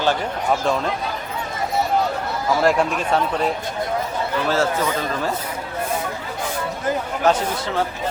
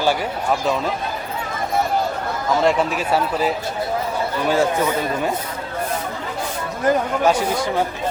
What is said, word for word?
লাগে আপ ডাউনে। আমরা এখান থেকে স্নান করে রুমে যাচ্ছি, হোটেল রুমে। কাশী বিশ্বনাথ